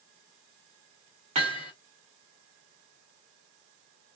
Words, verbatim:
(no speech)